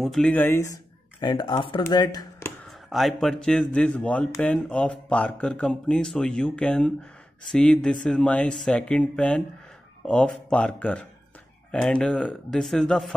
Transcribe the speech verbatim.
smoothly guys. And after that I purchased this wall pen of Parker company. So you can see this is my second pen of Parker, and uh, this is the